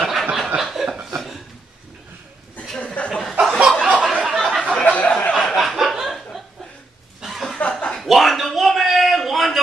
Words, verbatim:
Wonder Woman! Wonder